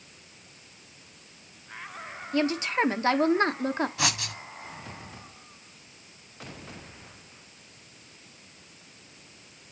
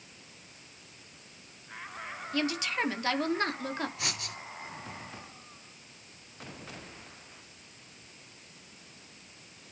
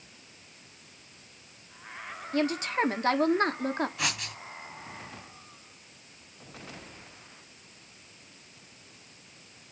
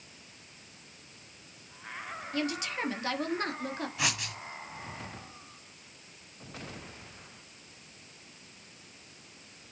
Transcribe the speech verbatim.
I am determined I will not look up.